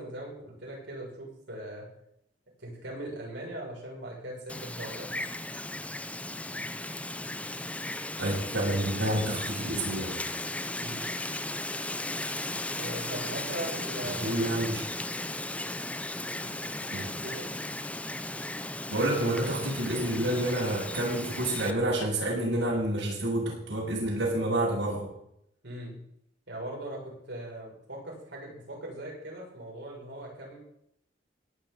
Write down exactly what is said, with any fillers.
زي ما قلت لك كده تشوف آه، تكمل ألمانيا علشان بعد كده تسافر بره. طيب فعلا ربنا يوفقك بإذن الله. طب مثلا قول يعني. بقول لك هو ده تخطيطي بإذن الله إن أنا أكمل في كورس الألماني عشان يساعدني إن أنا أعمل الماجستير والدكتوراه بإذن الله فيما بعد بره. امم يعني برضه أنا كنت آه، بفكر في حاجة، بفكر زيك كده في موضوع إن هو أكمل